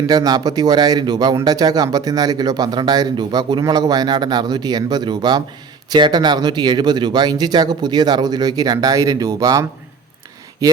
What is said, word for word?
നാൽപ്പത്തി ഓരായിരം രൂപ, ഉണ്ടച്ചാക്ക് അമ്പത്തിനാല് കിലോ പന്ത്രണ്ടായിരം രൂപ, കുരുമുളക് വയനാടൻ അറുന്നൂറ്റി എൺപത് രൂപ, ചേട്ടൻ അറുന്നൂറ്റി എഴുപത് രൂപ, ഇഞ്ചിച്ചാക്ക് പുതിയത് അറുപത് കിലോയ്ക്ക് രണ്ടായിരം രൂപ.